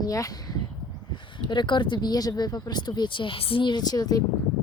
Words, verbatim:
nie rekordy bije, żeby po prostu, wiecie, zniżyć się do tej